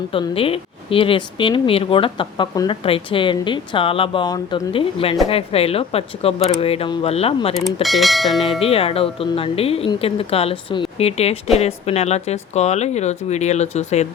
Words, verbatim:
ఉంటుంది. ఈ రెసిపీని మీరు కూడా తప్పకుండా ట్రై చేయండి, చాలా బాగుంటుంది. బెండకాయ ఫ్రైలో పచ్చి కొబ్బరి వేయడం వల్ల మరింత టేస్ట్ అనేది యాడ్ అవుతుందండి. ఇంకెందుకు ఆలస్యం, ఈ టేస్టీ రెసిపీని ఎలా చేసుకోవాలో ఈరోజు వీడియోలో చూసేద్దాం.